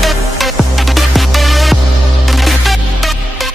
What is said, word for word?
(no speech)